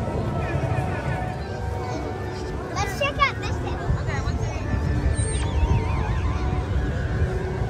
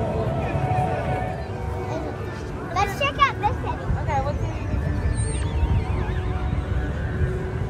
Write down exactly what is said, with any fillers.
Let's check out this one. Okay, what's it?